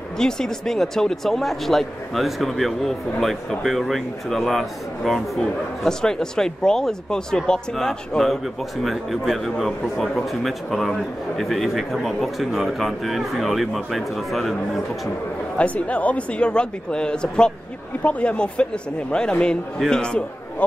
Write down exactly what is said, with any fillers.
Do you see this being a toe-to-toe match? Like, no, this is going to be a war from like the bell ring to the last round four. A straight, a straight brawl as opposed to a boxing nah, match? Or? No, it'll be a boxing match. It'll be a, it'll be a proper boxing match. But um, if it, if it come out boxing, I can't do anything. I'll leave my plane to the side and, and boxing. I see. Now, obviously, you're a rugby player. As a prop, you, you probably have more fitness in him, right? I mean, yeah. He's um,